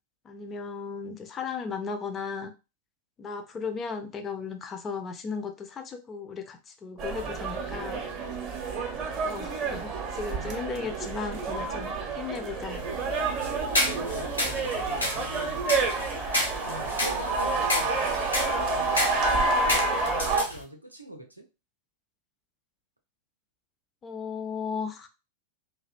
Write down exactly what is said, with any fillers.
아니면 이제 사람을 만나거나 나 부르면 내가 얼른 가서 맛있는 것도 사 주고 우리 같이 놀고 해도 되니까 어 지금 좀 힘들겠지만 우리 좀 힘내보자. 이제 끝인 거겠지? 어